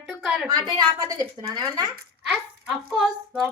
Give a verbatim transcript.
మాటే ఆపద చెప్తున్నాను ఏమన్నా? Of course.